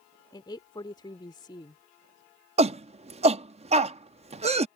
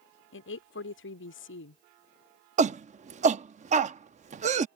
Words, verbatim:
In eight forty-three B C,